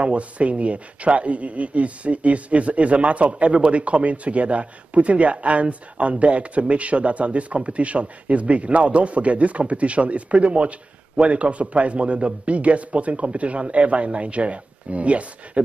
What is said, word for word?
was saying here, try is is is is a matter of everybody coming together, putting their hands on deck to make sure that on this competition is big. Now, don't forget, this competition is pretty much, when it comes to prize money, the biggest sporting competition ever in Nigeria. Mm. Yes.